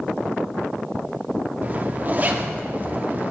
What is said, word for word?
(no speech)